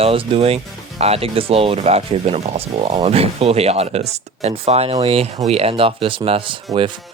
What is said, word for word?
I was doing, I think this level would have actually been impossible, I'm gonna be fully honest. And finally, we end off this mess with